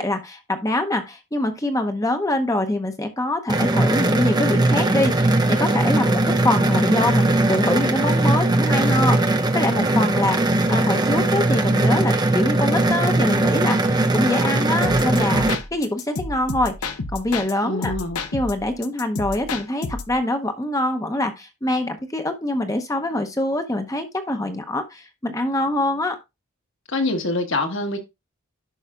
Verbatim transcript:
là độc đáo nè, nhưng mà khi mà mình lớn lên rồi thì mình sẽ có thể thử những nhiều cái vị khác đi, thì có thể là một cái phần là do mình được thử những cái món mới cũng hay ho. Với lại một phần là, ờ, hồi trước á thì mình nhớ là, kiểu như, con nít á thì mình nghĩ là cũng dễ ăn á, nên là cái gì cũng sẽ thấy ngon thôi. Còn bây giờ lớn nè, Ừm. khi mà mình đã trưởng thành rồi á thì mình thấy thật ra nó vẫn ngon, vẫn là mang đậm cái ký ức, nhưng mà để so với hồi xưa á thì mình thấy chắc là hồi nhỏ mình ăn ngon hơn á. Có nhiều sự lựa chọn hơn bây